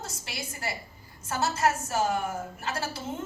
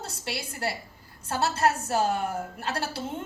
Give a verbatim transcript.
Space ಇದೆ. Samarth has ಅದನ್ನ ತುಂಬ